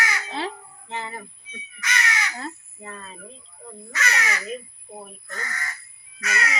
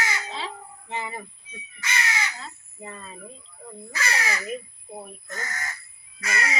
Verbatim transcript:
ഞാനും ഞാന് ഒന്നും കോഴിക്കളും ഇങ്ങനെ